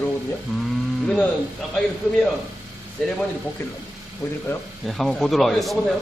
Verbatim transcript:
들어오거든요. 음. 이거는 깜빡이를 끄면 세레머니로 복귀를 합니다. 보여드릴까요? 네, 한번 보도록 하겠습니다.